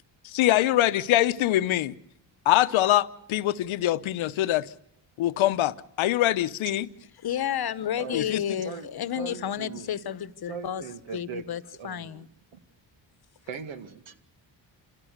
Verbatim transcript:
See, are you ready? See, are you still with me? I had to allow people to give their opinion so that we'll come back. Are you ready? See? Yeah, I'm ready. Even if I wanted to say something to the boss baby, but it's fine. Can you hear me?